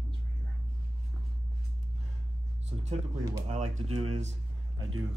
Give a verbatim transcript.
So typically what I like to do is I do